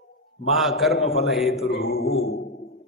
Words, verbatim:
ಮಾ ಕರ್ಮ ಫಲ ಹೇತುರ್ಭುಃ